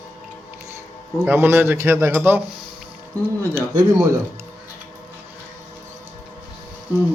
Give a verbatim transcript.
কেমন হয়েছে খেয়ে দেখো তো। হেভি মজা।